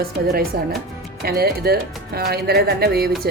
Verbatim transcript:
ബസ്മതി റൈസാണ്. ഞാൻ ഇത് ഇന്നലെ തന്നെ വേവിച്ച്